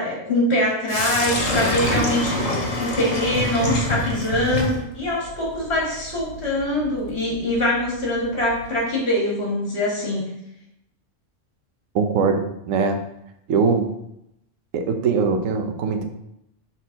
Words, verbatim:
eh, com o pé atrás, para ver realmente o terreno, onde está pisando, e aos poucos vai se soltando e, e vai mostrando para que veio, vamos dizer assim. Concordo, né? Eu, eu tenho, eu quero comentar